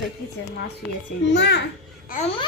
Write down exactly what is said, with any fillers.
দেখিছেন মা শুয়েছে মা